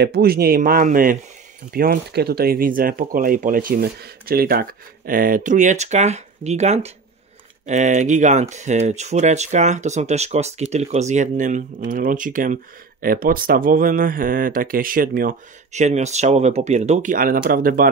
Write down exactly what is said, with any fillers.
Później mamy piątkę, tutaj widzę, po kolei polecimy. Czyli tak, e, trójeczka, gigant, e, gigant, e, czwóreczka. To są też kostki tylko z jednym lącikiem podstawowym, takie siedmio, siedmiostrzałowe popierdółki, ale naprawdę bardzo